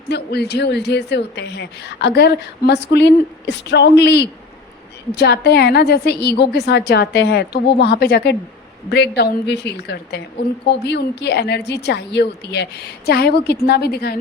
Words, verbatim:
इतने उलझे उलझे से होते हैं। अगर मस्कुलिन स्ट्रांगली जाते हैं ना, जैसे ईगो के साथ जाते हैं, तो वो वहाँ पे जाके ब्रेक डाउन भी फील करते हैं। उनको भी उनकी एनर्जी चाहिए होती है, चाहे वो कितना भी दिखाए।